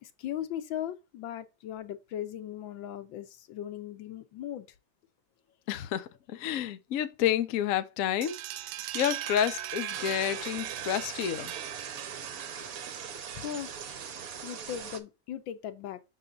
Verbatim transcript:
Excuse me, sir, but your depressing monologue is ruining the m- mood. You think you have time? Your crust is getting crustier. Huh, you take the you take that back.